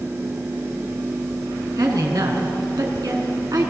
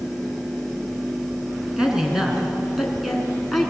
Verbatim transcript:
Sadly enough, but yet I